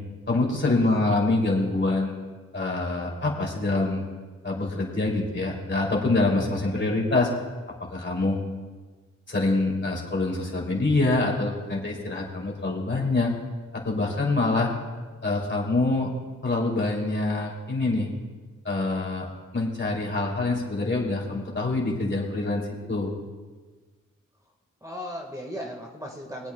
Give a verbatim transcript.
Kamu tuh sering mengalami gangguan, eee, apa sih dalam, eee, bekerja gitu ya, da ataupun dalam masing-masing prioritas? Apakah kamu sering, eee, scrolling sosial media atau ternyata istirahat kamu terlalu banyak, atau bahkan malah, eee, kamu terlalu banyak ini nih, eee, mencari hal-hal yang sebenarnya udah kamu ketahui di kerjaan freelance itu? Oh, ya iya, aku masih suka